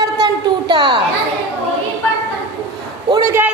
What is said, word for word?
बर्तन टूटा, उड़ गए